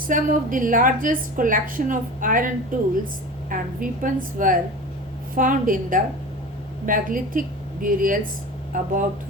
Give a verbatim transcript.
Some of the largest collection of iron tools and weapons were found in the megalithic burials about